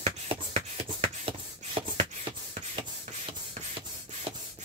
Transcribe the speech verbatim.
(no speech)